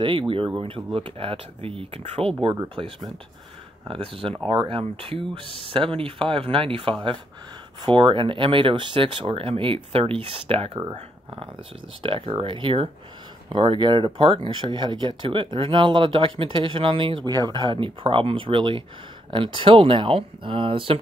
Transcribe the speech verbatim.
Today we are going to look at the control board replacement. Uh, this is an R M two seventy-five ninety-five for an M eight oh six or M eight thirty stacker. Uh, this is the stacker right here. I've already got it apart. I'm going to show you how to get to it. There's not a lot of documentation on these. We haven't had any problems really until now. Uh,